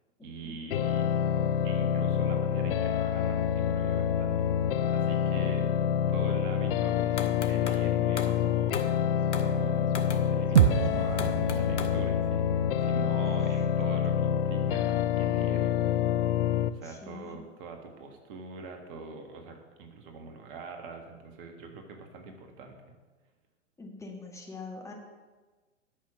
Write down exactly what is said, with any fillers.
y, e incluso la manera en que lo agarras influye bastante. Así que todo el hábito de leer un libro no se limita solo a la lectura en sí, sino en todo lo que implica el leerlo. O sea, todo, toda tu postura, todo, o sea, incluso cómo lo agarras. Entonces yo creo que es bastante importante. Demasiado.